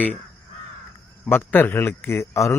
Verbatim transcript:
பக்தர்களுக்கு அருள்